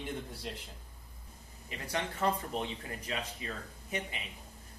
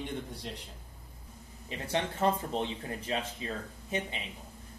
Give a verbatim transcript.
into the position. If it's uncomfortable, you can adjust your hip angle.